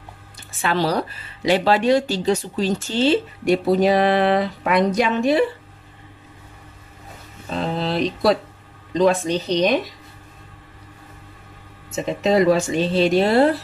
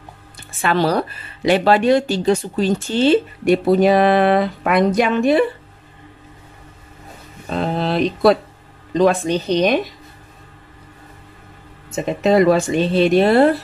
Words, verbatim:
sama. Lebar dia tiga suku inci. Dia punya panjang dia uh, ikut luas leher eh. Saya kata luas leher dia